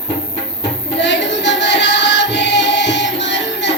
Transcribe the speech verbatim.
लडून वरावे मरुण